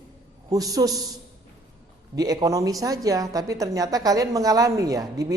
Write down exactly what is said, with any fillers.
khusus di ekonomi saja, tapi ternyata kalian mengalami ya di